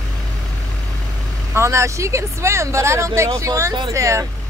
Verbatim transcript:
Oh no, she can swim, but okay, I don't think she wants to.